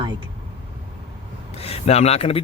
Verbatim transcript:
Like. Now, I'm not going to be